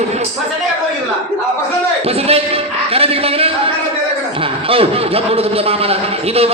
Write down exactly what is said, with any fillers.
तुमच्या मामाला